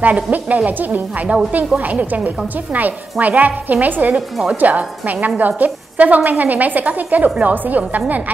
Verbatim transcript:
Và được biết đây là chiếc điện thoại đầu tiên của hãng được trang bị con chip này. Ngoài ra thì máy sẽ được hỗ trợ mạng năm G kép. Về phần màn hình thì máy sẽ có thiết kế đục lỗ, sử dụng tấm nền